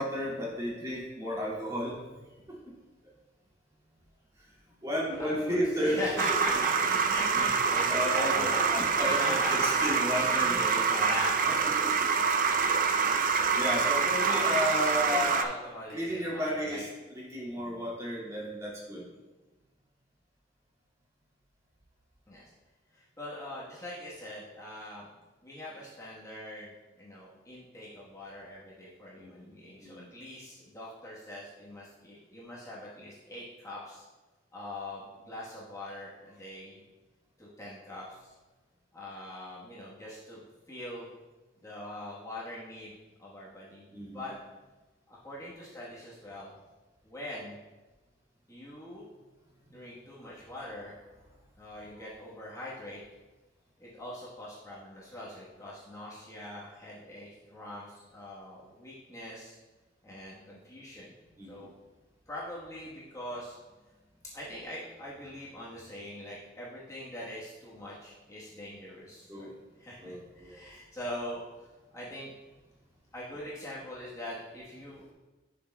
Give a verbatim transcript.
water, but they drink more alcohol. One one filter. It's still water. Yeah, so for me, uh, cleaning your body is drinking more water, then that's good. Yes. Well, uh, just like you said, uh, we have a standard, you know, intake of water every day for a human being. So at Mm. least doctor says it must be you must have at least eight cups of glass of water a day to ten cups. Um, you know, just to fill the water need of our body. But Mm. according to studies as well, when you drink too much water, uh, you get overhydrate. It also causes problem as well. So it causes nausea, headache, cramps, uh, weakness, and confusion. So Mm. probably because I think I, I believe on the saying like everything that is too much is dangerous. True. True. Yes. So I think a good example is that if you